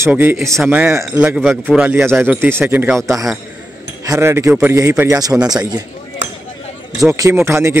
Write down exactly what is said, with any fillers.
होगी। समय लगभग पूरा लिया जाए तो तीस सेकंड का होता है। हर रेड के ऊपर यही प्रयास होना चाहिए। जोखिम उठाने की